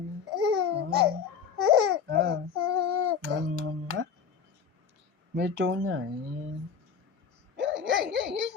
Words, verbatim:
Mấy trốn này